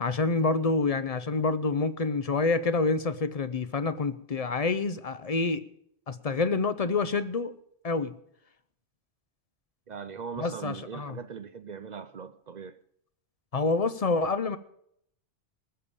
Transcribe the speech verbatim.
عشان برضو يعني عشان برضو ممكن شوية كده وينسى الفكرة دي، فأنا كنت عايز أ- إيه أستغل النقطة دي وأشده قوي. يعني هو بس مثلا عشان ايه الحاجات آه اللي بيحب يعملها في الوقت الطبيعي؟ هو بص هو قبل ما